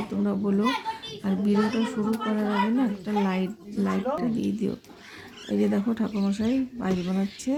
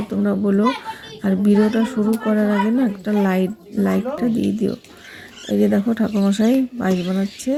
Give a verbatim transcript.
তোমরা বলো। আর ভিডিওটা শুরু করার আগে না একটা লাইক লাইকটা দিয়ে দিও। এই যে দেখো ঠাকুরমশাই পায়েস বানাচ্ছে।